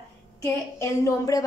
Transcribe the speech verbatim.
que el nombre va